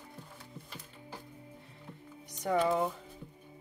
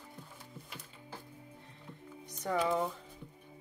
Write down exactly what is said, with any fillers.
So